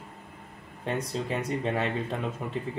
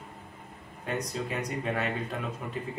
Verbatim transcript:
Friends, you can see when I will turn off notification.